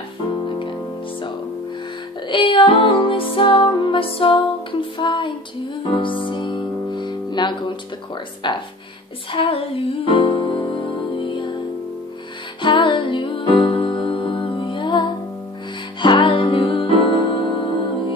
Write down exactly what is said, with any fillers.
again. So the only song my soul can find to sing, now going to the chorus F, is hallelujah, hallelujah, hallelujah.